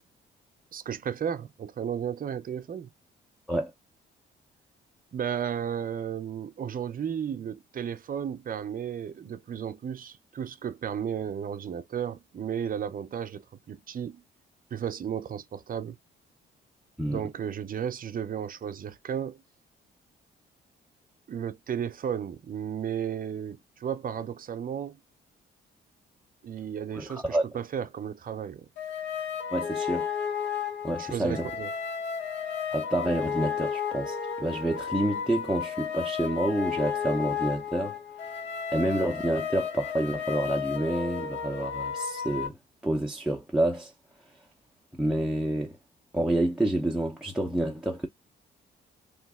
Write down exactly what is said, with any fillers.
Ce que je préfère entre un ordinateur et un téléphone? Ouais. Ben, aujourd'hui, le téléphone permet de plus en plus tout ce que permet un ordinateur, mais il a l'avantage d'être plus petit, plus facilement transportable. Hmm. Donc, euh, je dirais, si je devais en choisir qu'un, le téléphone. Mais, tu vois, paradoxalement, il y a des Pour le choses que je travail. peux pas faire, comme le travail. Ouais. Ouais, c'est sûr. Ouais, Tu c'est ça, choisirais quoi, exactement. toi? Appareil, ordinateur, je pense. Là, je vais être limité quand je suis pas chez moi ou j'ai accès à mon ordinateur. Et même l'ordinateur, parfois, il va falloir l'allumer, il va falloir euh, se poser sur place. Mais en réalité, j'ai besoin plus d'ordinateur que